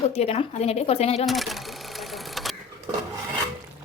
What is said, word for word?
കുത്തി വെക്കണം. അതിനായിട്ട് കുറച്ച് കഴിഞ്ഞിട്ട് ഒന്ന് നോക്കാം.